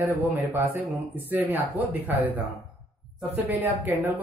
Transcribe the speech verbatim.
वो मेरे पास है, इससे मैं आपको दिखा देता हूँ। सबसे पहले आप कैंडल को